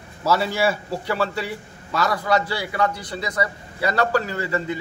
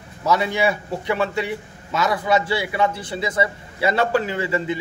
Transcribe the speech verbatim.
माननीय मुख्यमंत्री महाराष्ट्र राज्य एकनाथजी शिंदे साहेब यांना पण निवेदन दिले।